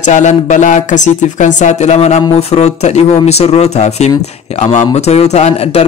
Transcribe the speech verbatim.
caalan balaa akkasiitiif kan saaxilaman ammoo firoota dhihoo misirrootaa fi amaammota yoo ta'an